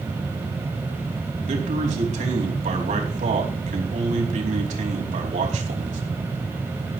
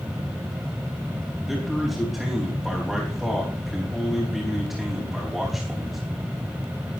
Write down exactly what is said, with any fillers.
Victories obtained by right thought can only be maintained by watchfulness.